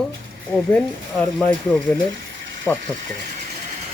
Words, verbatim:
Oven আর micro ওভেনের পার্থক্য।